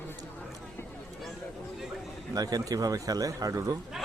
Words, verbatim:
দেখেন কিভাবে খেলে হাডুডু।